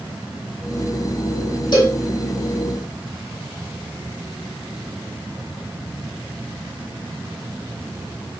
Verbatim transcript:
(no speech)